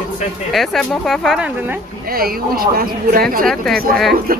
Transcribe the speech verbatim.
Essa é bom pra varanda, né? É, e um espaço buraco. cento e setenta, é.